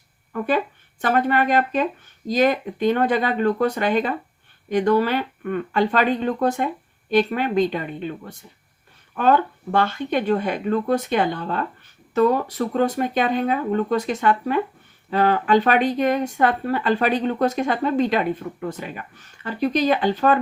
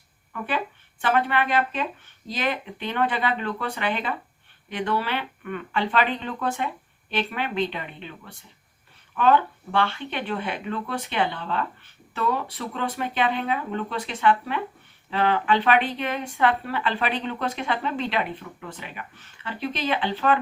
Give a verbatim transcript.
Okay, समझ में आ गया आपके। ये तीनों जगह ग्लूकोज रहेगा, ये दो में अल्फा डी ग्लूकोज है, एक में बीटा डी ग्लूकोज है। और बाकी के जो है ग्लूकोज के अलावा तो सुक्रोज में क्या रहेगा, ग्लूकोज के साथ में अल्फा डी के साथ में अल्फा डी ग्लूकोज के साथ में बीटा डी फ्रुक्टोज रहेगा। और क्योंकि ये अल्फा